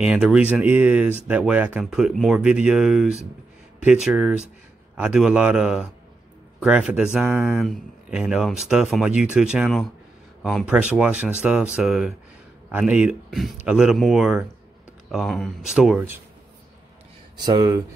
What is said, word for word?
And the reason is that way I can put more videos, pictures. I do a lot of graphic design and um, stuff on my YouTube channel, um, pressure washing and stuff. So I need a little more um, storage. So